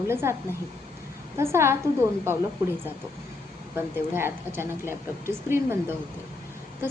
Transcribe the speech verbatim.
पावलं जात नाही. तसा तो दोन पावलं पुढे जातो, पण तेवढ्यात अचानक लॅपटॉपची स्क्रीन बंद होते.